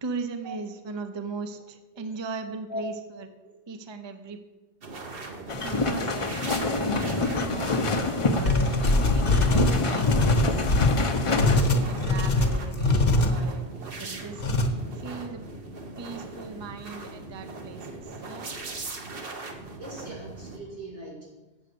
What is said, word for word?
Tourism is one of the most enjoyable place for each and every person who are looking forward to travel, enjoy, and just feel the peaceful mind at that places. Yeah. Yes, you're absolutely right.